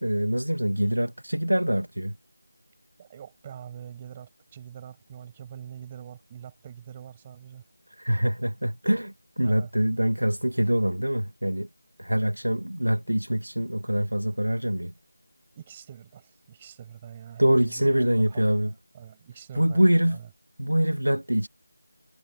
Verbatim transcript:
e, nasıl diyeyim sana, gelir arttıkça gider de artıyor. Ya yok be abi, gelir arttıkça gider artmıyor. Ali Kemal'in ne gideri var? Latte gideri var sadece. Yani Latte'den kastın kedi olan değil mi? Yani her akşam latte içmek için o kadar fazla para harcamıyor. ikisi de birden. İkisi de birden ya. Hem Doğru, ikisini kediye hem birden de yapıyor abi. kahveye. Aynen. İkisi de Abi birden bu herif yapıyor. Aynen. bu herif latte